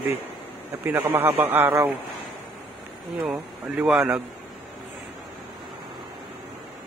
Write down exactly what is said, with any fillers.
na pinakamahabang araw. Ayun, ang liwanag.